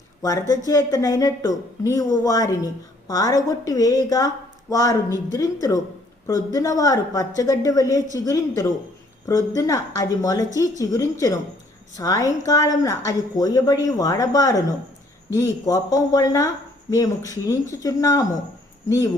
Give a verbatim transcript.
వరద చేతనైనట్టు నీవు వారిని పారగొట్టి వేయగా వారు నిద్రింతురు. ప్రొద్దున వారు పచ్చగడ్డి వలె చిగురింతురు. ప్రొద్దున అది మొలచి చిగురించును, సాయంకాలంన అది కోయబడి వాడబారును. నీ కోపం వలన మేము క్షీణించుచున్నాము. నీవు